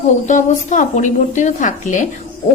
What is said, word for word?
ভৌত অবস্থা অপরিবর্তিত থাকলে